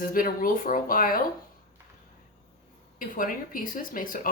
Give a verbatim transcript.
This has been a rule for a while. If one of your pieces makes it